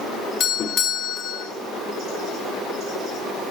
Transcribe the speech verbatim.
(no speech)